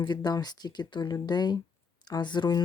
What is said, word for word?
віддам стільки-то людей, а зруйную